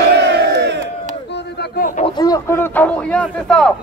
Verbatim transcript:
On dit que le temps rien, c'est ça.